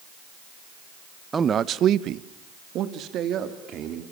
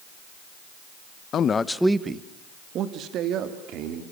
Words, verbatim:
I'm not sleepy. Want to stay up, Caney.